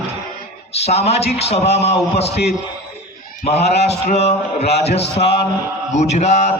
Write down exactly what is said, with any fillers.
સામાજિક સભામાં ઉપસ્થિત મહારાષ્ટ્ર, રાજસ્થાન, ગુજરાત,